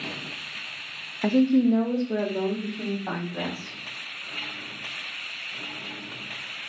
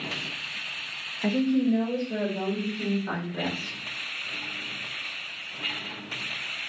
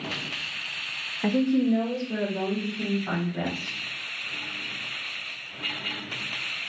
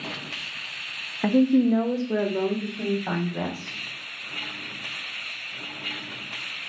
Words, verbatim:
I think he knows where low you can find rest.